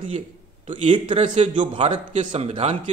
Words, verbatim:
दिए। तो एक तरह से जो भारत के संविधान के